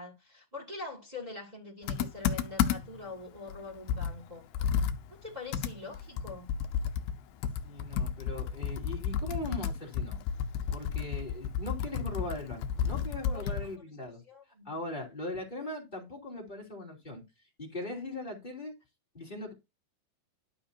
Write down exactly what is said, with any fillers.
¿Por qué la opción de la gente tiene que ser vender Natura o, o robar un banco? ¿No te parece ilógico? No, pero eh, ¿y, ¿y cómo vamos a hacer si no? Porque no quieren robar el banco, no quieren robar el blindado. Ahora, lo de la crema tampoco me parece buena opción. Y querés ir a la tele diciendo que